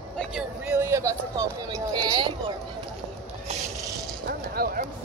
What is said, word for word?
Like, you're really about to call him again? Oh, people are petty. I don't know. I'm